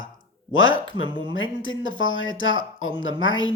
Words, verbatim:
Workmen will mend in the viaduct on the main